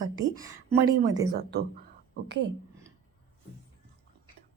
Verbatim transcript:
साठी मळीमध्ये जातो. ओके,